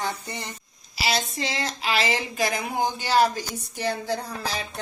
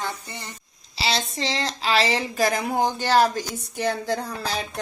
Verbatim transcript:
आते हैं। ऐसे ऑयल गर्म हो गया, अब इसके अंदर हम ऐड